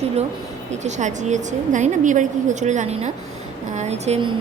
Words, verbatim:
ছিল এই যে সাজিয়েছে, জানি না বিয়েবাড়ি কী হয়েছিলো জানি না। এই যে